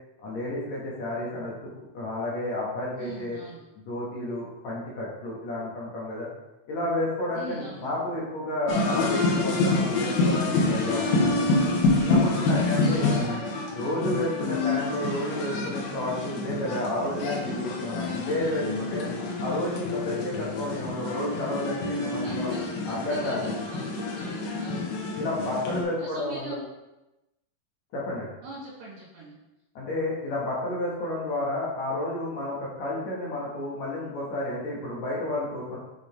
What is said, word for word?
ఆ లేడీస్‌కైతే శారీస్ అనొచ్చు. అలాగే హ్మ్. అబ్బాయిలకైతే అవును. ధోతీలు, పంచె కట్లు ఇలా అంటుంటాం గదా! ఇలా వేసుకోవడానికే హ్మ్. అవును. నాకు ఎక్కువగా అలాగే ఇష్టపడతాను. వేసుకోవడానికి ట్రై జేస్తాను. చిన్నప్పటి నుండి అంటే రోజు వేసుకునే ప్యాంటు, రోజు వేసుకునే షార్ట్స్ ఇవే గదా! ఆ రోజులే తెలియదు మనకి. ఇవే వేసుకుంటే ఆ రోజు ఇంక ప్రత్యేకతగా ఏముండదు. రోజు తడవగానే ఇంక మంచిగా అబ్బెంత అనిపిచ్చిద్ది. ఇలా బట్టలు సో, వేసుకోవడం వల్ల మీరు చెప్పండి. ఆ! చెప్పండి. చెప్పండి. అంటే ఇలా బట్టలు వేసుకోవడం ద్వారా ఆ రోజు మన ఒక కల్చర్‌ని మనకు మళ్ళీ ఇంకోసారి అంటే ఇప్పుడు బయట వాళ్ళు చూస్తుంటారు.